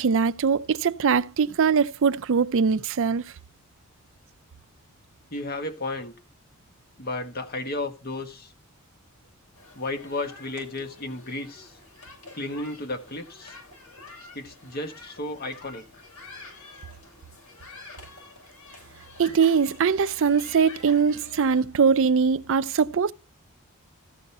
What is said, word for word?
Gelato, it's a practical a food group in itself. You have a point, but the idea of those whitewashed villages in Greece clinging to the cliffs, it's just so iconic. It is, and a sunset in Santorini are supposed